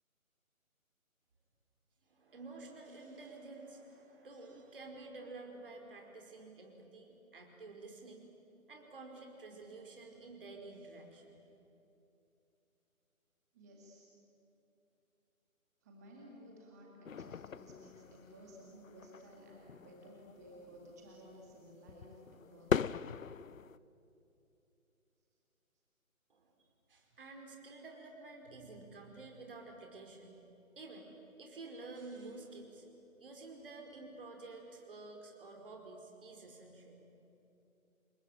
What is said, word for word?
Emotional intelligence too can be developed by practicing empathy, active listening, and conflict resolution in daily interaction. And skill development is incomplete without application. Even if you learn new skills, using them in projects, works, or hobbies is essential.